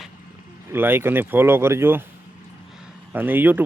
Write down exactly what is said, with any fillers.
like અને follow કરજો અને યુટ્યુબ